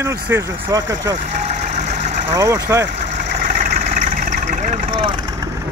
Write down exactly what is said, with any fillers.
Minut seže, svaka čast. A ovo šta je?